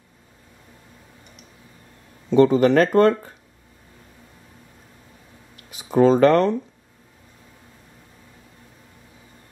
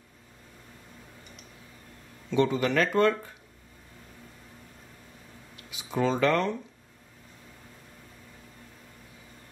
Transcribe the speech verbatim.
Go to the network, scroll down,